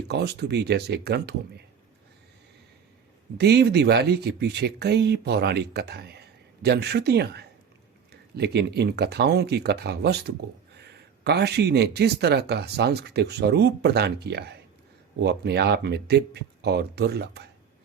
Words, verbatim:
कौस्तुभी जैसे ग्रंथों में देव दिवाली के पीछे कई पौराणिक कथाएं, जनश्रुतियां हैं, लेकिन इन कथाओं की कथा वस्तु को काशी ने जिस तरह का सांस्कृतिक स्वरूप प्रदान किया है वो अपने आप में दिव्य और दुर्लभ है।